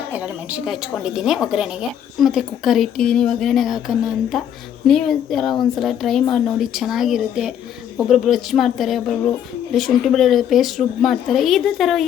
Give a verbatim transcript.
ಎರಡು ಮೆಣಸಿನ್ಕಾಯಿ ಹಚ್ಕೊಂಡಿದ್ದೀನಿ ಒಗ್ಗರಣೆಗೆ, ಮತ್ತು ಕುಕ್ಕರ್ ಇಟ್ಟಿದ್ದೀನಿ ಒಗ್ಗರಣೆಗೆ ಹಾಕೋಣ ಅಂತ. ನೀವು ಥರ ಒಂದು ಸಲ ಟ್ರೈ ಮಾಡಿ ನೋಡಿ, ಚೆನ್ನಾಗಿರುತ್ತೆ. ಒಬ್ಬೊಬ್ರು ಹಚ್ಚಿ ಮಾಡ್ತಾರೆ, ಒಬ್ಬೊಬ್ರು ಶುಂಠಿ ಬೆಳ್ಳುಳ್ಳಿ ಪೇಸ್ಟ್ ರುಬ್ಬಿ ಮಾಡ್ತಾರೆ. ಇದೇ ಥರ